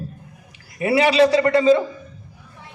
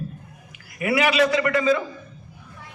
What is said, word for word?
ఎన్ని గంటలు ఎత్తారు బిడ్డ మీరు?